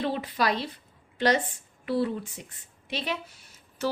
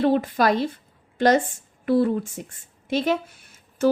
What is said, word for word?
Root five plus two root six, ठीक है। तो